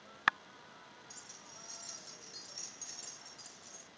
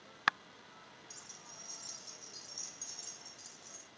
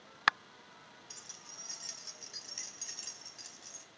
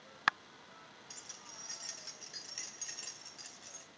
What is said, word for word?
(no speech)